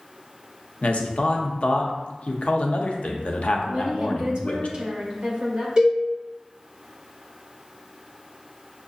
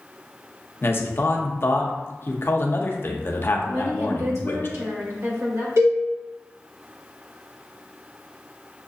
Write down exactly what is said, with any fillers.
And as he thought and thought, he recalled another thing that had happened that morning, which... And from that